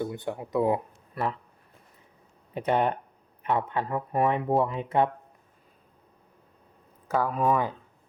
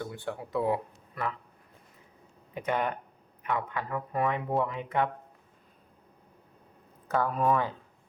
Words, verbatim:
ศูนย์สองตัวเนาะก็จะเอาพันหกร้อยบวกให้กับเก้าร้อย